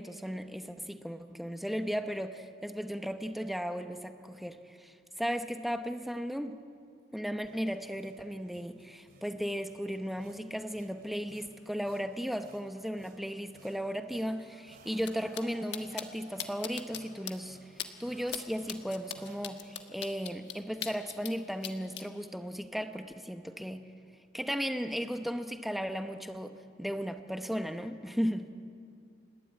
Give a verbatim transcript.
son, es así, como que a uno se le olvida, pero después de un ratito ya vuelves a coger. ¿Sabes qué estaba pensando? Una manera chévere también de, pues, de descubrir nueva música es haciendo playlists colaborativas. Podemos hacer una playlist colaborativa y yo te recomiendo mis artistas favoritos y tú los tuyos, y así podemos como eh, empezar a expandir también nuestro gusto musical, porque siento que, que también el gusto musical habla mucho de una persona, ¿no?